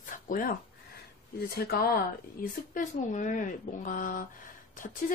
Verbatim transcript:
샀고요. 이제 제가 이 습배송을 뭔가 자취생